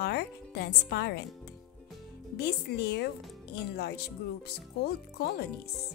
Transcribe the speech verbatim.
are transparent. Bees live in large groups called colonies.